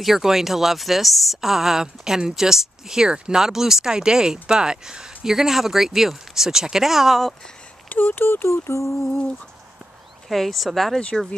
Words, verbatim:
You're going to love this, uh, and just here, not a blue sky day, but you're going to have a great view. So check it out. Doo, doo, doo, doo. Okay, so that is your view.